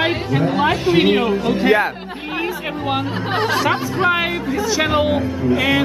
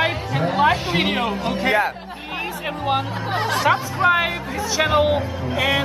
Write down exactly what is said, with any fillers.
And like the video, okay? Yeah. Please everyone subscribe his channel and